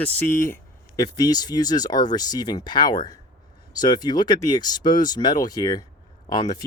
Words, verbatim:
to see if these fuses are receiving power. So if you look at the exposed metal here on the fuse